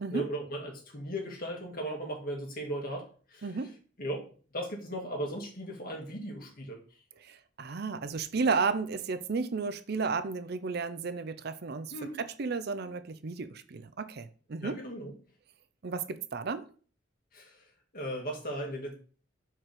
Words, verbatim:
Mhm. Oder als Turniergestaltung kann man auch mal machen, wenn man so zehn Leute hat. Mhm. Ja, das gibt es noch, aber sonst spielen wir vor allem Videospiele. Ah, also Spieleabend ist jetzt nicht nur Spieleabend im regulären Sinne, wir treffen uns für Mhm. Brettspiele, sondern wirklich Videospiele. Okay. Ja, Mhm. genau, genau. Und was gibt's da dann? Äh, was da in den